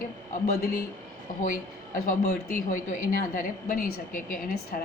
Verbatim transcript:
બદલી હોય અથવા બઢતી હોય તો એના આધારે બની શકે કે એને સ્થળાંતર